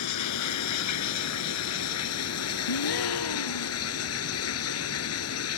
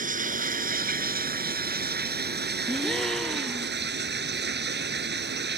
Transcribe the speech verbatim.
(no speech)